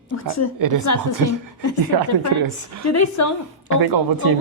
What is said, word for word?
What's uh, it is, is that the same? Is yeah, I think different? It is. Do they sew? I think Ovaltine